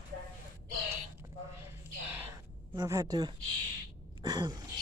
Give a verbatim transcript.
I've had to